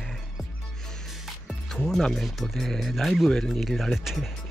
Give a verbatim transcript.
トーナメントでライブウェルに入れられて